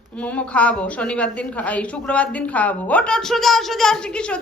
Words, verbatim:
মোমো খাওয়াবো শনিবার দিন, এই শুক্রবার দিন খাওয়াবো। ওট ওট সোজা সোজা আসছি কি সোজা